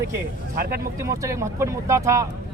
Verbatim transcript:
देखिए, झारखंड मुक्ति मोर्चा का एक महत्वपूर्ण मुद्दा था